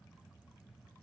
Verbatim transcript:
(no speech)